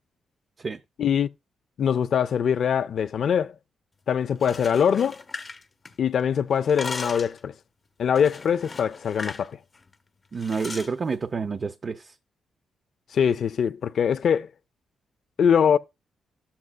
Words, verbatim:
Sí. Y nos gusta hacer birria de esa manera. También se puede hacer al horno y también se puede hacer en una olla express. En la olla express es para que salga más rápido. No, yo creo que a mí me toca en olla express. Sí, sí, sí, porque es que lo